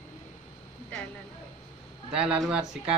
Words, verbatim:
Dayalal Dayalal Warsi